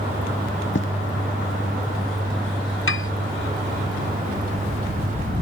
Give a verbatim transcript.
(no speech)